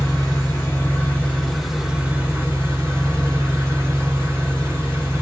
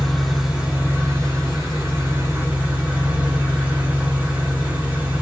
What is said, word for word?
(no speech)